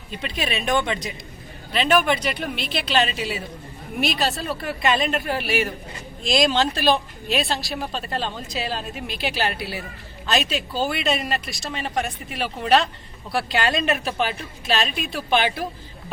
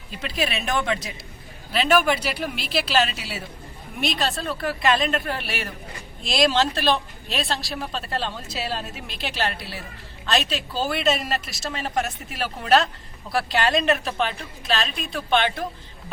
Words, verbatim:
ఇప్పటికే రెండవ బడ్జెట్ రెండవ బడ్జెట్లో మీకే క్లారిటీ లేదు. మీకు అసలు ఒక క్యాలెండర్ లేదు. ఏ మంత్లో ఏ సంక్షేమ పథకాలు అమలు చేయాలనేది మీకే క్లారిటీ లేదు. అయితే కోవిడ్ అయిన క్లిష్టమైన పరిస్థితిలో కూడా ఒక క్యాలెండర్తో పాటు క్లారిటీతో పాటు